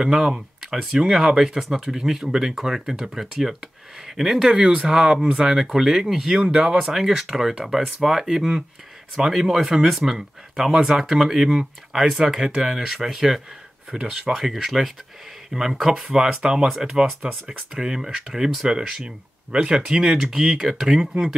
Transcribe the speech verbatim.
Namen. Als Junge habe ich das natürlich nicht unbedingt korrekt interpretiert. In Interviews haben seine Kollegen hier und da was eingestreut, aber es war eben, es waren eben Euphemismen. Damals sagte man eben, Isaac hätte eine Schwäche für das schwache Geschlecht. In meinem Kopf war es damals etwas, das extrem erstrebenswert erschien. Welcher Teenage-Geek ertrinkend